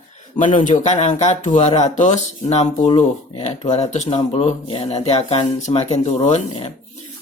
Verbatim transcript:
menunjukkan angka dua ratus enam puluh ya, dua ratus enam puluh ya, nanti akan semakin turun ya.